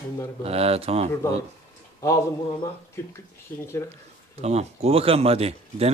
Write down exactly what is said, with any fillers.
Bunları böyle. He tamam. Şuradan o... aldım bunu ama küt küt işin içine. Tamam. Go bakalım hadi. Dene.